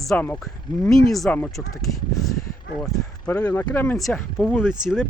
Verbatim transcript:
замок, міні-замочок такий. От. Перейшли на Кременця, по вулиці Лип.